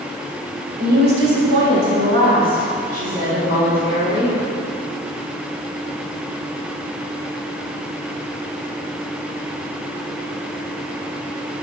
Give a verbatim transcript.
"He was disappointed in the last," she said involuntarily.